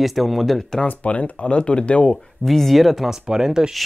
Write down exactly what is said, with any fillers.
Este un model transparent alături de o vizieră transparentă și